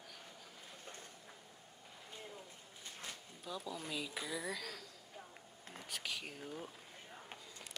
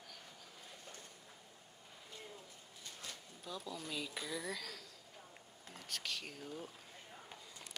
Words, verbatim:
bubble maker. That's cute.